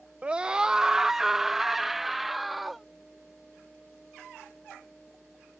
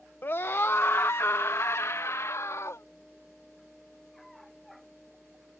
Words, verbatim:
(no speech)